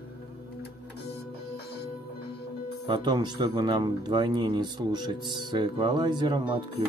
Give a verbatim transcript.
Потом, чтобы нам вдвойне не слушать с эквалайзером, отключим